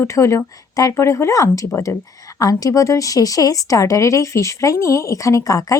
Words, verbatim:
Shoot হলো, তারপরে হলো আংটি বদল। আংটি বদল শেষে স্টার্টারের এই ফিশ ফ্রাই নিয়ে এখানে কাকাই